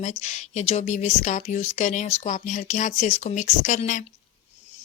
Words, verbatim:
या जो भी विस्क आप यूज़ करें उसको आपने हल्के हाथ से इसको मिक्स करना है।